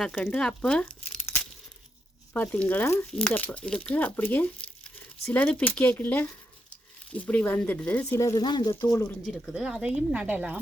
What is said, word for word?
கண்டு அப்போ பார்த்திங்களா இந்த இதுக்கு அப்படியே சிலது பிக்கேக்கில் இப்படி வந்துடுது, சிலது தான் இந்த தோல் உறிஞ்சி இருக்குது, அதையும் நடலாம்.